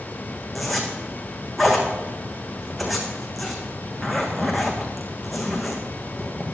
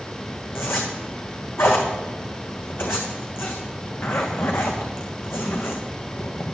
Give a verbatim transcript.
(no speech)